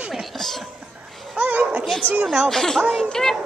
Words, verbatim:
I can't see you now, but bye.